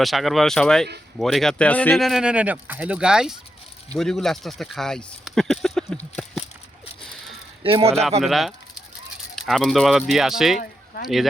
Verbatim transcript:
সাগর পাড়ে সবাই বড়ি খেতে আসছি। না না না না না হ্যালো গাইস, বড়িগুলো আস্তে আস্তে খাইস। এই মজা আপনারা আনন্দ বাজার দিয়ে আসে এই